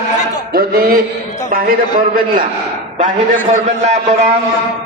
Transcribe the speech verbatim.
যদি বাহিরে পড়বেন না, বাহিরে পড়বেন না, বরং